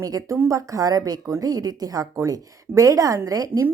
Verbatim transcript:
ನಿಮಗೆ ತುಂಬ ಖಾರ ಬೇಕು ಅಂದರೆ ಈ ರೀತಿ ಹಾಕ್ಕೊಳ್ಳಿ. ಬೇಡ ಅಂದರೆ ನಿಮ್ಮ